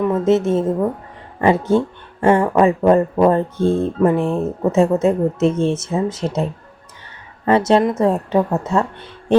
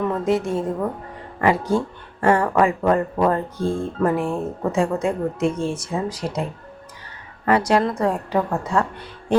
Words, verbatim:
মধ্যে দিয়ে দেবো আর কি অল্প অল্প আর কি মানে কোথায় কোথায় ঘুরতে গিয়েছিলাম সেটাই। আর জানো তো একটা কথা,